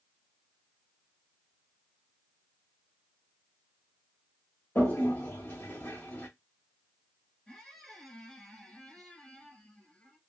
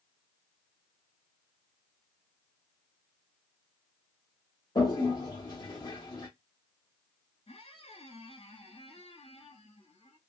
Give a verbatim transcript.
(no speech)